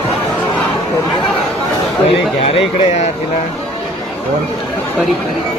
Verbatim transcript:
घ्या रे इकडे या तिला.